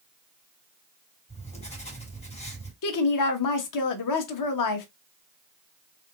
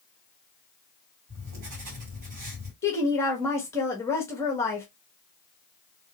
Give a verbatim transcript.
She can eat out of my skillet the rest of her life.